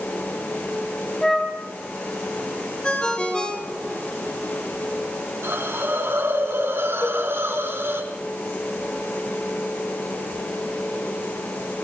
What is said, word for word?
(no speech)